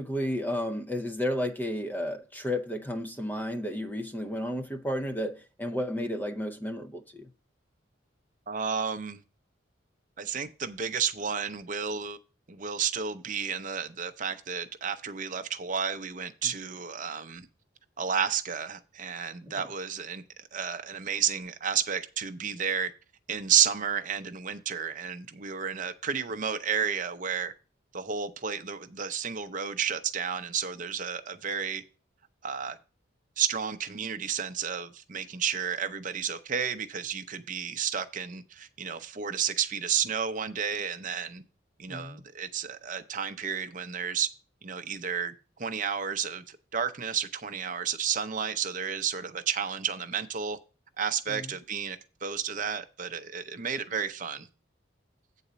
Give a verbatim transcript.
Typically, um, is, is there like a uh, trip that comes to mind that you recently went on with your partner that, and what made it like most memorable to you? Um, I think the biggest one will will still be in the the fact that after we left Hawaii, we went to um, Alaska, and that Mhm. was an uh, an amazing aspect to be there in summer and in winter. And we were in a pretty remote area where the whole place, the, the single road shuts down, and so there's a, a very uh, strong community sense of making sure everybody's okay, because you could be stuck in, you know, four to six feet of snow one day, and then, you know, Mhm. it's a, a time period when there's, you know, either twenty hours of darkness or twenty hours of sunlight. So there is sort of a challenge on the mental aspect Mhm. of being exposed to that, but it, it made it very fun.